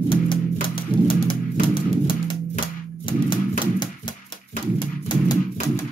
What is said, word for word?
(no speech)